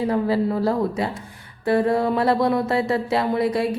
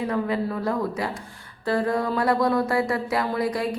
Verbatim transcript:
नव्याण्णवला होत्या. तर मला बनवता येतात त्यामुळे काय